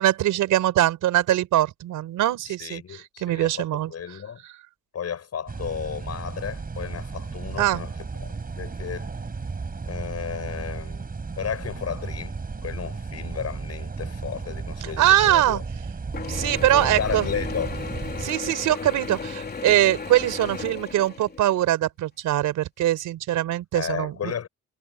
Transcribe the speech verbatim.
un'attrice che amo tanto, Natalie Portman, no? Sì, sì, sì, che sì, mi piace molto. Quello. Poi ha fatto Madre, poi ne ha fatto uno ah. che, che eh, Requiem for a Dream, quello è un film veramente forte, di consiglio. Ah! Di sì, però ecco. Sì, sì, sì, ho capito. E quelli sono film che ho un po' paura ad approcciare, perché sinceramente eh, sono... Quello è